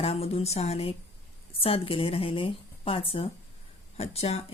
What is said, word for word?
बारामधून सहाने सात गेले, राहिले पाच. हातच्या